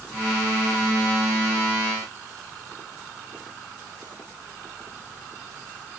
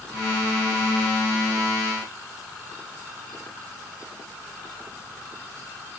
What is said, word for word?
(no speech)